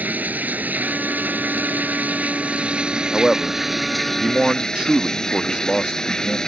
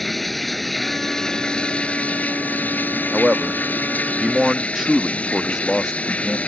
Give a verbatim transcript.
However, he mourned truly for his lost companion.